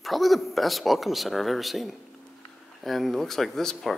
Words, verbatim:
Probably the best welcome center I've ever seen. And it looks like this part.